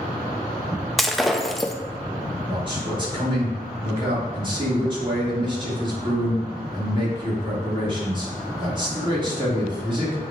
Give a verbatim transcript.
Watch what's coming, look out and see which way the mischief is brewing and make your preparations. That's the great study of physics.